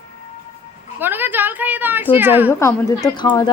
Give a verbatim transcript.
তো যাই হোক আমাদের তো খাওয়া দাওয়া